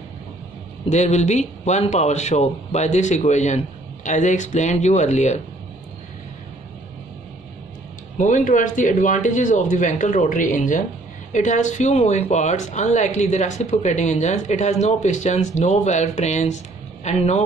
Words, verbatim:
there will be one power stroke by this equation, as I explained you earlier. Moving towards the advantages of the Wankel rotary engine, it has few moving parts. Unlike the reciprocating engines, it has no pistons, no valve trains, and no